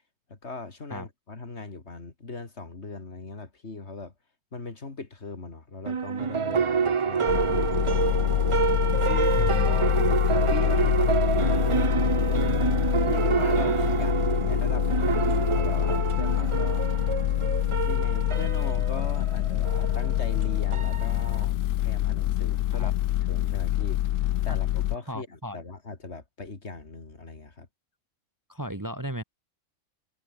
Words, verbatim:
แล้วก็ช่วงนั้นผมครับก็ทำงานอยู่ประมาณเดือนสองเดือนอะไรเงี้ยแหละพี่เพราะแบบมันเป็นช่วงปิดเทอมอะเนาะแล้วเราก็ไม่ได้มีเวลาเยอะขนาดนั้นซึ่งผมก็รู้สึกแฮปปี้มากตอนนั้นที่แบบเรียกได้ว่าเราขยันในระดับหนึ่งแล้วแบบว่าเพื่อนเราก็ยังไงเพื่อนเราก็อาจจะแบบว่าตั้งใจเรียนแล้วก็พยายามอ่านหนังสือคเพื่อรับรอปิดเทอมใช่ไหมพี่แต่เราก็ขอขยันขอแต่ว่าอาจจะแบบไปอีกอย่างหนึ่งอะไรเงี้ยครับ ขออีกรอบได้ไหม